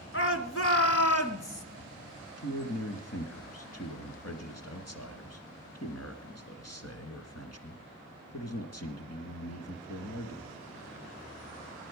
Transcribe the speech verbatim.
Advance! To ordinary thinkers, to unprejudiced outsiders, to Americans, let us say, or Frenchmen, there does not seem to be room even for an argument.